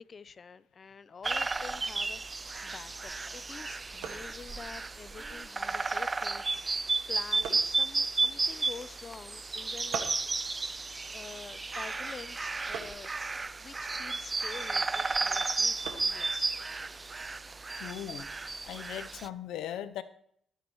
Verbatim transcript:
Application and all of them have a backup. It is amazing that everything has a safety plan. If some something goes wrong, even uh, turbulence, uh, which feels scary, is mostly harmless. True. I read somewhere that